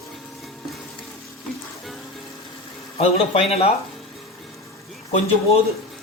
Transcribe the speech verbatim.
அது கூட ஃபைனலாக கொஞ்சம் போது